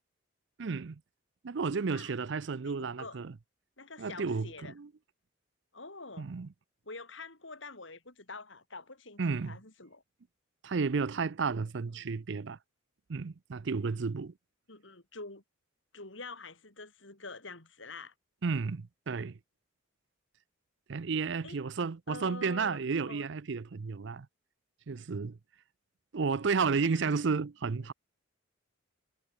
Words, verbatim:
嗯，那个我就没有学的太深入了，那哦，个那个小第五个，写的哦，嗯我有看过，但我也不知道它，搞不清楚它嗯，是什么。它也没有太大的分嗯区别吧。嗯，那第五个字母，嗯嗯，主主要还是这四个这样子啦。嗯，对。N E N F P，诶，我身我身边那呃，也有 我 E N F P 的朋友啊，确实，我对他们的印象就是很好。